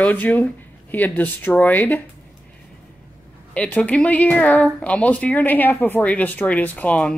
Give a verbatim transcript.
showed you he had destroyed. It took him a year, almost a year and a half before he destroyed his Kong.